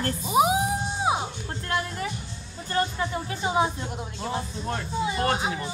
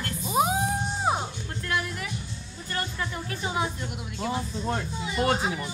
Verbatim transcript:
です。おお、こちらでね、こちらを使ってお化粧直しすることもできます。すごい。ポーチにも